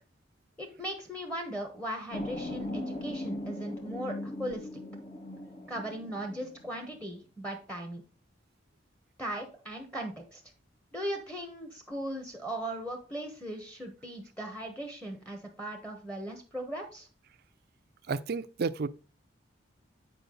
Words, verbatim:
It makes me wonder why hydration education isn't more holistic, covering not just quantity but timing, type, and context. Do you think schools or workplaces should teach the hydration as a part of wellness programs? I think that would